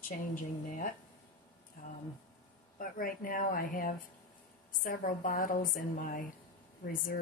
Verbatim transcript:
changing that. Um, but right now I have several bottles in my reserve